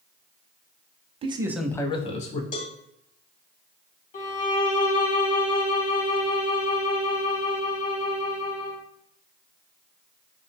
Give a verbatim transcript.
Theseus and Pirithous were...